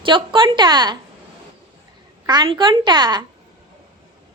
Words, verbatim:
চোখ কোনটা, কান কোনটা?